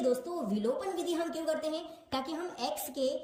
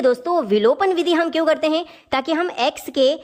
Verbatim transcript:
दोस्तों विलोपन विधि हम क्यों करते हैं? ताकि हम x के